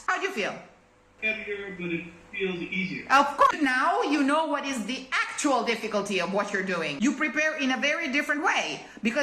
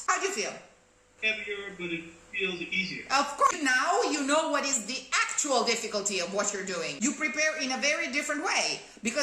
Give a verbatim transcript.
How do you feel? Heavier, but it feels easier. Of course, now you know what is the actual difficulty of what you're doing. You prepare in a very different way because